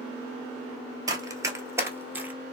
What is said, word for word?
(no speech)